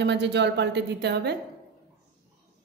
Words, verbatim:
মাঝে জল পাল্টে দিতে হবে।